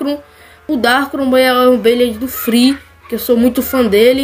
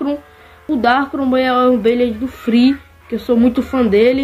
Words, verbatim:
O Darkron é o Beyblade do Free, que eu sou muito fã dele.